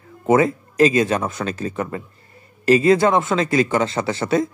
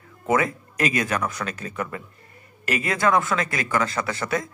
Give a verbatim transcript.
করে এগিয়ে যান অপশনে ক্লিক করবেন। এগিয়ে যান অপশনে ক্লিক করার সাথে সাথে